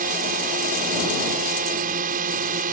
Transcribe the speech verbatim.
(no speech)